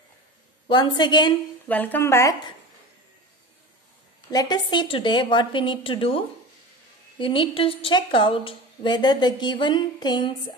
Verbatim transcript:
Once again, welcome back. Let us see today what we need to do. You need to check out whether the given things